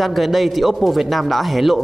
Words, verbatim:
Gian gần đây thì Oppo Việt Nam đã hé lộ